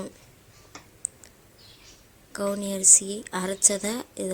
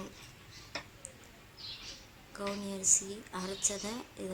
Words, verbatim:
கவுனி அரிசி அரைச்சதை இதை